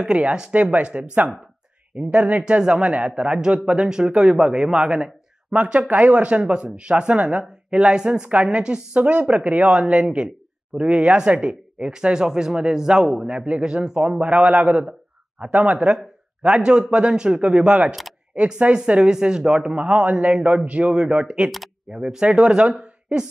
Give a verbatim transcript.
प्रक्रिया step by step सांगतो. इंटरनेटच्या जमान्यात राज्य उत्पादन शुल्क विभाग हे मागं नाही. मागच्या काही वर्षांपासून शासनानं हे लायसन्स काढण्याची सगळी प्रक्रिया ऑनलाईन केली. पूर्वी यासाठी एक्साईज ऑफिसमध्ये जाऊन ऍप्लिकेशन फॉर्म भरावा लागत होता. आता मात्र राज्य उत्पादन शुल्क विभागाच्या excise services dot Maha online dot G O V dot in या वेबसाईटवर जाऊन